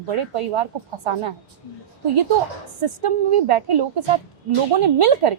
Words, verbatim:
बड़े परिवार को फंसाना है, तो ये तो सिस्टम में बैठे लोगों के साथ लोगों ने मिल कर